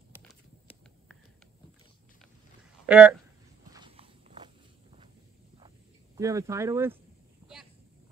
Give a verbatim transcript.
Eric. Do you have a Titleist?